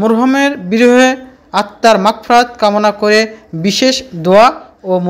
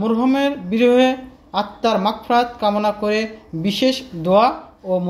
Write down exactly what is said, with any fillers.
মরহুমের বিরহে আত্মার মাগফিরাত কামনা করে বিশেষ দোয়া ও